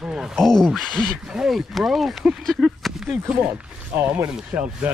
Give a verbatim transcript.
Oh, shit. Hey, bro. Dude. Dude, come on. Oh, I'm winning the challenge.